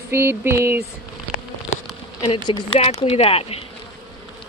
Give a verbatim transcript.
feed bees, and it's exactly that.